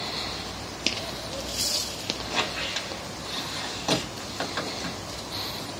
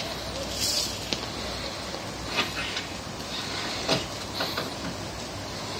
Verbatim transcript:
(no speech)